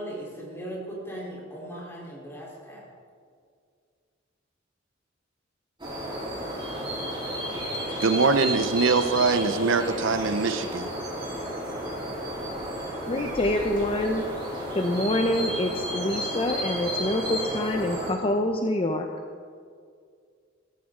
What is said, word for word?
is a miracle town in Omaha, Nebraska. Good morning, it's Neil Fry and it's Miracle Time in Michigan. Great day, everyone. Good morning, it's Lisa and it's Miracle Time in Cohoes, New York.